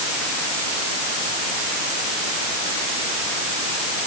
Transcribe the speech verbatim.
(no speech)